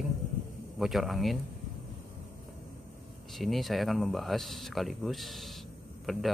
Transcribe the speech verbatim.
bocor angin. Di sini saya akan membahas sekaligus perdam